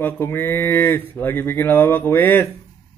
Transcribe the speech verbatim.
Pak Kumis, lagi bikin apa Pak Kumis?